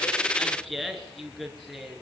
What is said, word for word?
I guess you could say